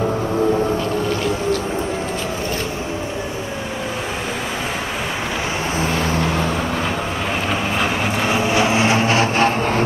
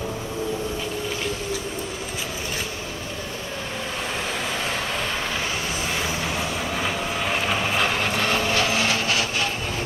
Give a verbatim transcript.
(no speech)